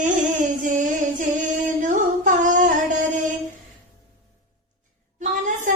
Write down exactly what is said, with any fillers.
జే జేలు పాడరే